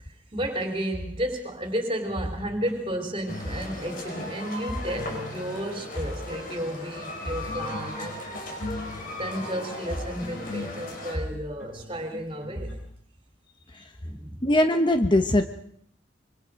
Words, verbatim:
But again, this disadvantage one hundred percent and actually, when you tell your stress, like your week, your plans, then just listen with patience while uh, styling away. Yeah, and the dis-